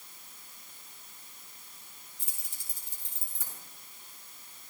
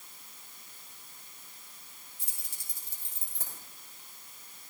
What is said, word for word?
(no speech)